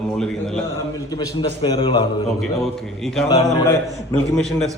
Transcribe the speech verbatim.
Milky മെഷീന്റെ സ്പെയറുകളാണ്. Okay okay ഈ കാണുന്ന നമ്മുടെ മിൽക്കി മെഷീന്റെ